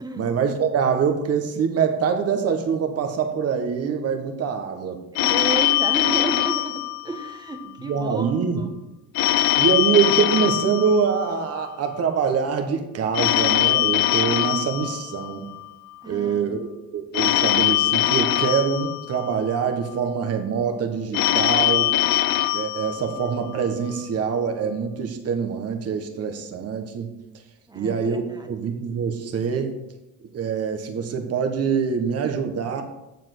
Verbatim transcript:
Mas vai chegar, viu? Porque se metade dessa chuva passar por aí, vai muita água. Eita! Que E bom, que bom. aí, e aí eu estou começando a, a trabalhar de casa, né? Eu estou nessa missão. Eu estabeleci que eu quero trabalhar de forma remota, digital. É- Essa forma presencial é muito extenuante, é estressante. E É aí eu verdade. convido você, eh, se você pode me ajudar